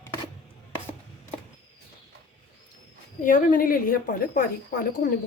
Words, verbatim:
यहाँ पे मैंने ले लिया है पालक, बारीक पालक को हमने